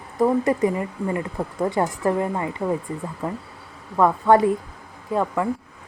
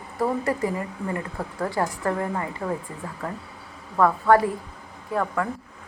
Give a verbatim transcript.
दोन ते तीन मिनिट फक्त, जास्त वेळ नाही ठेवायची झाकण. वाफ आली की आपण